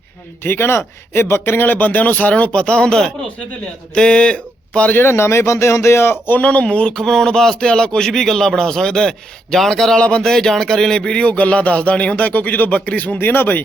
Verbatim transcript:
ਠੀਕ ਹੈ ਨਾ। ਇਹ ਬੱਕਰੀਆਂ ਵਾਲੇ ਬੰਦਿਆਂ ਨੂੰ ਸਾਰਿਆਂ ਨੂੰ ਪਤਾ ਹੁੰਦਾ ਤੇ ਪਰ ਜਿਹੜੇ ਨਵੇਂ ਬੰਦੇ ਹੁੰਦੇ ਆ ਉਹਨਾਂ ਨੂੰ ਮੂਰਖ ਬਣਾਉਣ ਵਾਸਤੇ ਵਾਲਾ ਕੁਝ ਵੀ ਗੱਲਾਂ ਬਣਾ ਸਕਦਾ ਹੈ। ਜਾਣਕਾਰ ਵਾਲਾ ਬੰਦਾ ਇਹ ਜਾਣਕਾਰੀ ਵਾਲੀ ਵੀਡੀਓ ਗੱਲਾਂ ਦੱਸਦਾ ਨਹੀਂ ਹੁੰਦਾ, ਕਿਉਂਕਿ ਜਦੋਂ ਬੱਕਰੀ ਸੂੰਦੀ ਹੈ ਨਾ ਬਈ